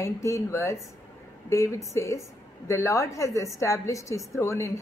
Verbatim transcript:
nineteen verse, David says, "The Lord has established his throne in